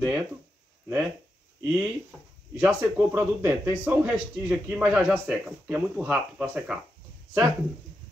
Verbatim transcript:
dentro, né? E já secou o produto dentro. Tem só um restígio aqui, mas já já seca, porque é muito rápido para secar, certo?